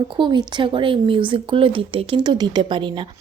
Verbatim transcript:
খুব ইচ্ছা করে এই মিউজিকগুলো দিতে, কিন্তু দিতে পারি না।